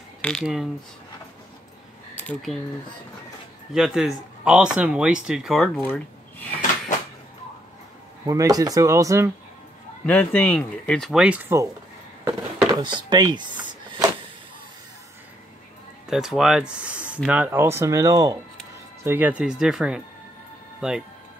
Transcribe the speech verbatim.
Tokens. Tokens. You got this awesome wasted cardboard. What makes it so awesome? Nothing. It's wasteful of space. That's why it's not awesome at all. So you got these different, like,